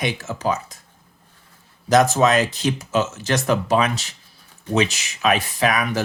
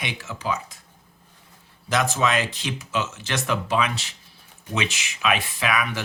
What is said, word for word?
take apart. That's why I keep uh, just a bunch which I fanned a